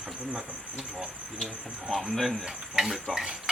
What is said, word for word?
ทำขึ้นมากับลูกหอมกินเลยหอมเล่นเนี่ยหอมใบตอง